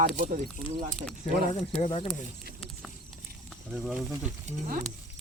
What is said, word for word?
ఆరిపోతుంది full last